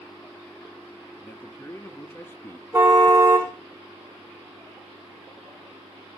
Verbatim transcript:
that the period of which I speak